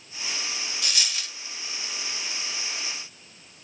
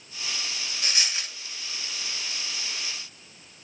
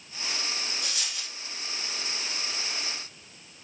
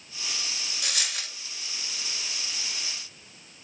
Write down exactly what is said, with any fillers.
(no speech)